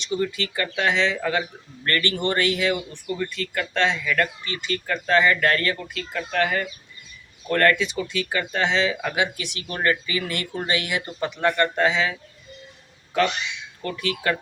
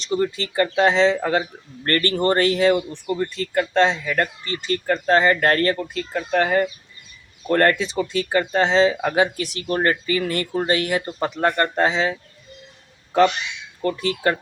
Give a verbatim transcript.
को भी ठीक करता है, अगर ब्लीडिंग हो रही है उसको भी ठीक करता है, हेडेक ठीक करता है, डायरिया को ठीक करता है, कोलाइटिस को ठीक करता है। अगर किसी को लेट्रिन नहीं खुल रही है तो पतला करता है, कफ को ठीक करता